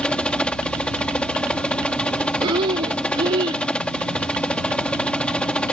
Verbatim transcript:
(no speech)